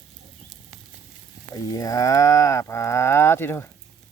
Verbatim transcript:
iya, apa sih tuh?